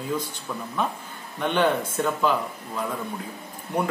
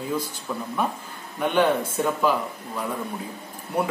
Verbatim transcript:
யோசிச்சு பண்ணோம்னா நல்ல சிறப்பா வளர முடியும். மூன்று